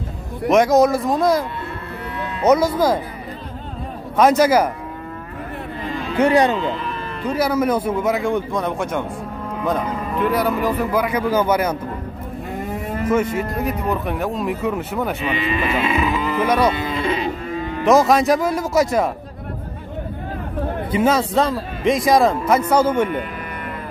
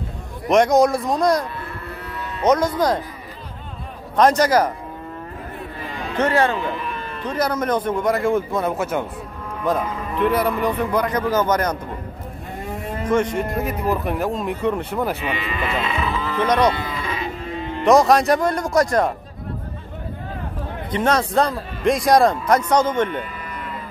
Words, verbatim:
Bu aka oldingizmi uni? Oldingizmi? Qanchaga? to'rt yarim ga. to'rt yarim million so'mga baraka bo'libdi mana bu qochamiz. Mana to'rt yarim million so'm baraka bo'lgan varianti bu. Xo'sh, yetib yetib o'rqingda umumiy ko'rinishi mana shu mana shu qochamiz. Sho'laroq. To qancha bo'ldi bu qocha? Kimdan sizdan besh yarim. Qancha savdo bo'ldi?